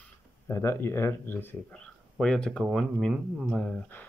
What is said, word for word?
ده اي ار ريسيفر، ويتكون من